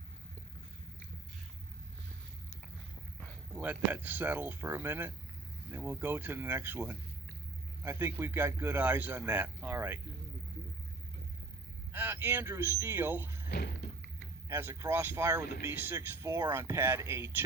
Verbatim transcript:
Let that settle for a minute, and then we'll go to the next one. I think we've got good eyes on that. All right. Uh, Andrew Steele has a Crossfire with a B six four on pad A two.